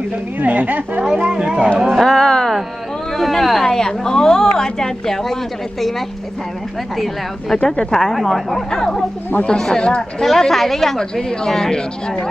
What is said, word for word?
ตรงนี้แหละเออคุณนั่นใครอ่ะโอ้อาจารย์แจ๋วมากจะไปตีไหมไปถ่ายไหมไม่ตีแล้วอาจารย์จะถ่ายให้หมอหมอจนเสร็จแล้วถ่ายได้ยัง